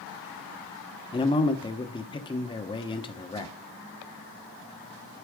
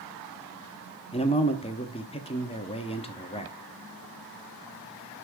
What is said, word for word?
In a moment they would be picking their way into the wreck.